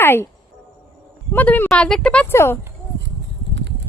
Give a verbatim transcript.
নাই? তুমি মাছ দেখতে পাচ্ছ?